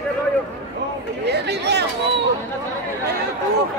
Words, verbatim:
Ele levou!